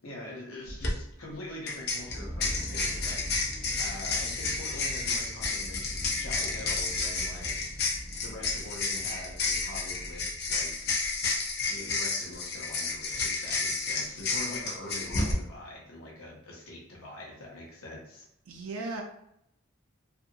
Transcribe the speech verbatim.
Yeah, it, it's just completely different culture from the Bay, right? Uh, I think Portland is more common than Chapel Hill, and like the rest of Oregon has in common with like you know, the rest of North Carolina, really, if that makes sense. There's more like an urban rural divide than like a, a state divide, if that makes sense. Yeah,